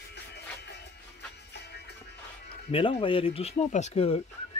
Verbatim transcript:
Mais là, on va y aller doucement parce que